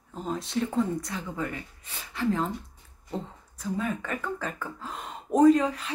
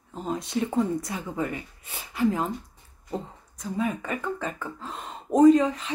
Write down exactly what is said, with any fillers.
어, 실리콘 작업을 하면 오, 정말 깔끔깔끔 오히려